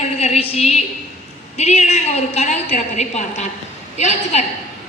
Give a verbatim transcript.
ரிஷி திடீரென அங்கே ஒரு கதவு திறப்பதை பார்த்தான். யோசிச்சு பாரு,